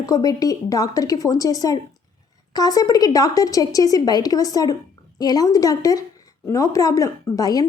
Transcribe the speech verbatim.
పడుకోబెట్టి డాక్టర్కి ఫోన్ చేశాడు. కాసేపటికి డాక్టర్ చెక్ చేసి బయటికి వస్తాడు. ఎలా ఉంది డాక్టర్? No problem. భయం